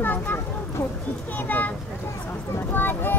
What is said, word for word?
Thank you.